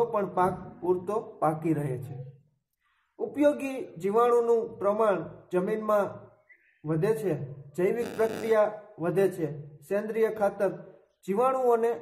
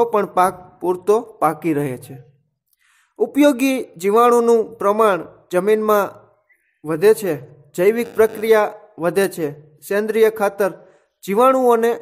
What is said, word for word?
પણ પાક પૂરતો પાકી રહે છે। ઉપયોગી જીવાણુનું પ્રમાણ જમીનમાં વધે છે, જૈવિક પ્રક્રિયા વધે છે, સેન્દ્રિય ખાતર જીવાણુઓને